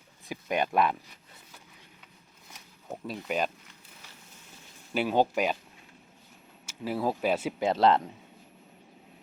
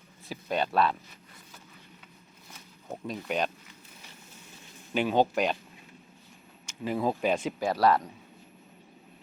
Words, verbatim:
สิบแปดล้านหกหนึ่งแปดหนึ่งหกแปดหนึ่งหกแปดสิบแปดล้าน